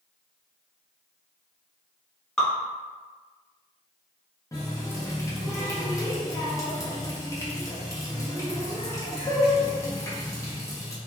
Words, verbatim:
(no speech)